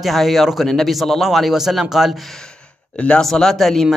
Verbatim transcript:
هي ركن. النبي صلى الله عليه وسلم قال: لا صلاة لمن